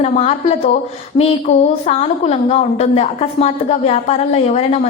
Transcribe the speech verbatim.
మార్పులతో మీకు సానుకూలంగా ఉంటుంది. అకస్మాత్తుగా వ్యాపారంలో ఎవరైనా